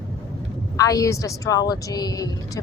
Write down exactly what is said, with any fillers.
I used astrology to